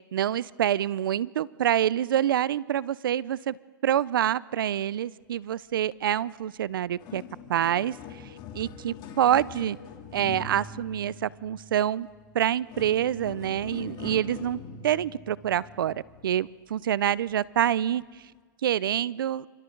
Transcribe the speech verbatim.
Não espere muito para eles olharem para você e você provar para eles que você é um funcionário que é capaz e que pode, eh, assumir essa função para a empresa, né, e e eles não terem que procurar fora, porque funcionário já está aí querendo